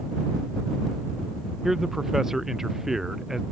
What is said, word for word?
Here the professor interfered, as